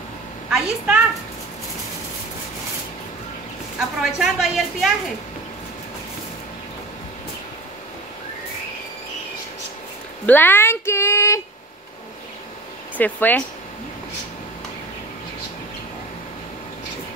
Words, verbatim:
Ahí está. Aprovechando ahí el viaje. Blanqui. Se fue.